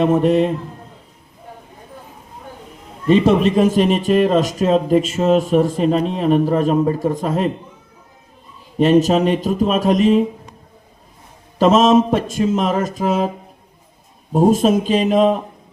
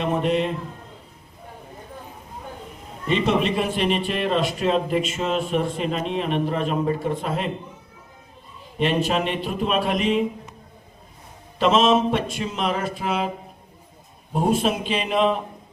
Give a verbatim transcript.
मध्ये रिपब्लिकन सेनेचे राष्ट्रीय अध्यक्ष सरसेनानी आनंदराज आंबेडकर साहेब यांच्या नेतृत्वाखाली तमाम पश्चिम महाराष्ट्रात बहुसंख्येने